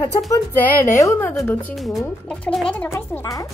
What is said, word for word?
자, 첫 번째 레오나르도 친구. 네, 조립을 해주도록 하겠습니다.